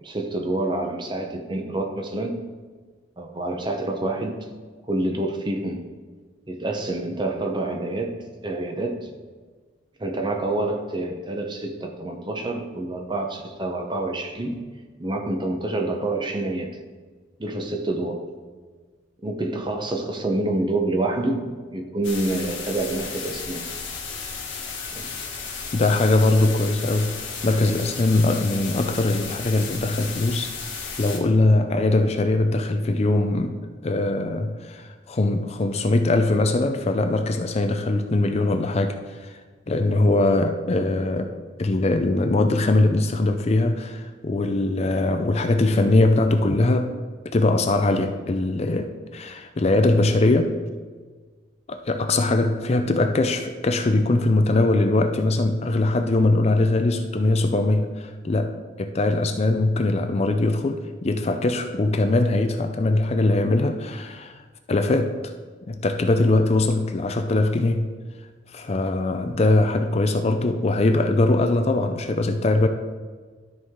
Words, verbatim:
ست أدوار على مساحة اتنين إيراد مثلا، أو على مساحة إيراد واحد، كل دور فيهم يتقسم من تلات أربع عيادات عيادات فأنت معاك أهوت تلاتة في ستة بتمنتاشر، والأربعة في ستة بأربعة وعشرين، معاك من تمنتاشر لأربعة وعشرين عيادة، دول في الست أدوار. ممكن تخصص أصلا منهم دور لوحده يكون تابع لمركز أسنان. ده حاجة برضه كويسة أوي. مركز الأسنان من أكتر الحاجات اللي بتدخل فلوس. لو قلنا عيادة بشرية بتدخل في اليوم خمسمية ألف مثلا، فلا مركز الأسنان يدخل اتنين مليون ولا حاجة، لأن هو المواد الخام اللي بنستخدم فيها والحاجات الفنية بتاعته كلها بتبقى أسعار عالية. العيادة البشرية أقصى حاجة فيها بتبقى الكشف، الكشف بيكون في المتناول الوقتي، مثلا أغلى حد يوم نقول عليه غالي ستمية سبعمية، لا بتاع الأسنان ممكن المريض يدخل يدفع كشف وكمان هيدفع تمن الحاجة اللي هيعملها ألافات. التركيبات الوقت وصلت لعشرة آلاف جنيه، فده حاجة كويسة برضه، وهيبقى إيجاره أغلى طبعا، مش هيبقى زي بتاع الباقي.